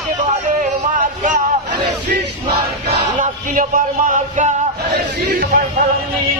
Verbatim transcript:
মার্কা নাসিনা পার মার্কা